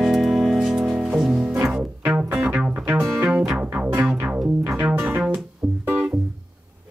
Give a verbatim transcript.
(no speech)